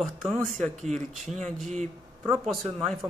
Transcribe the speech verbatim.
importância que ele tinha de proporcionar informações